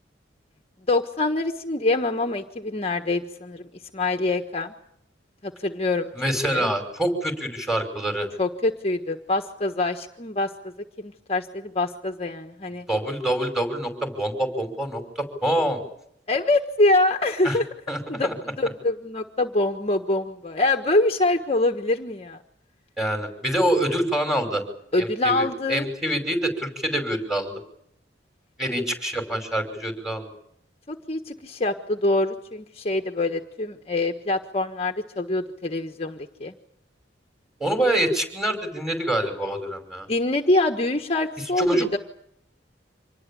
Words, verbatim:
doksanlar için diyemem ama iki binlerdeydi sanırım. İsmail Y K. Hatırlıyorum çünkü. Mesela çok kötüydü şarkıları. Çok kötüydü. Bas gaza aşkım, bas gaza, kim tutar seni, bas gaza yani. Hani w w w nokta bomba pompa nokta com. evet ya. w w w nokta bomba bomba. Ya böyle bir şarkı olabilir mi ya? Yani bir de o ödül falan aldı. Ödül M T V, aldı. M T V değil de Türkiye'de bir ödül aldı. En iyi çıkış yapan şarkıcı ödülü aldı. Çok iyi çıkış yaptı doğru. Çünkü şeyde böyle tüm e, platformlarda çalıyordu televizyondaki. Onu bayağı yetişkinler de dinledi galiba o dönem ya. Dinledi ya, düğün şarkısı Biz olduydu. çocuk